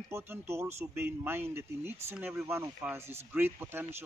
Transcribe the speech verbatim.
Important to also bear in mind that in each and every one of us is great potential